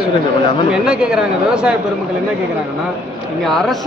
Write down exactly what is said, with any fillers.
என்ன கேட்குறாங்க விவசாய பெருமக்கள் என்ன கேட்குறாங்கன்னா இங்கே அரசு